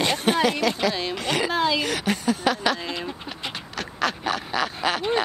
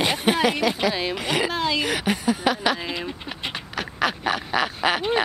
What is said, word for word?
איך נעים? נעים. איך נעים? נעים.